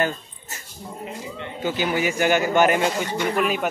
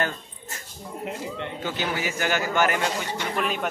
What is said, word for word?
क्योंकि मुझे इस जगह के बारे में कुछ बिल्कुल नहीं पता।